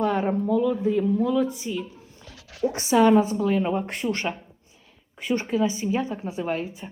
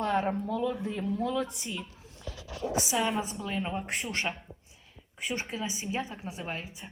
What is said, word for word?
Парам молодим, молодці. Оксана з Млинова, Ксюша. Ксюшкина сім'я так називається.